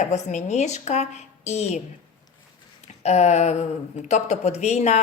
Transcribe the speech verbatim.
восьминіжка і, е, тобто подвійна